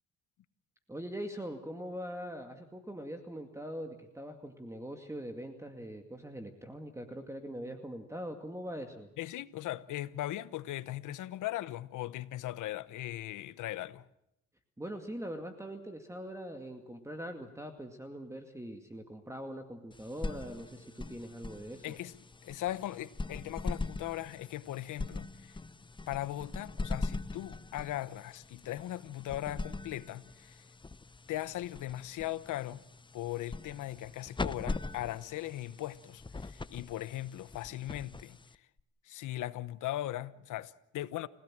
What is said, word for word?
Oye, Jason, ¿cómo va? Hace poco me habías comentado de que estabas con tu negocio de ventas de cosas de electrónica, creo que era que me habías comentado. ¿Cómo va eso? Eh, sí, o sea, eh, va bien porque estás interesado en comprar algo o tienes pensado traer, eh, traer algo. Bueno, sí, la verdad estaba interesado era en comprar algo, estaba pensando en ver si, si me compraba una computadora, no sé si tú tienes algo de Es eso. que, eh, ¿sabes? Con- eh, el tema con las computadoras es que, por ejemplo, para Bogotá, o sea, si tú agarras y traes una computadora completa, te va a salir demasiado caro por el tema de que acá se cobran aranceles e impuestos. Y, por ejemplo, fácilmente, si la computadora, o sea, de- bueno,